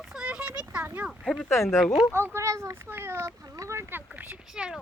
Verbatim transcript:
소유 햇빛 다녀. 햇빛 다닌다고? 어, 그래서 소유 밥 먹을 때 급식실로